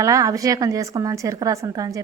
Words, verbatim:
అలా అభిషేకం చేసుకుందాం చెరుకు రసంతో అని చెప్పి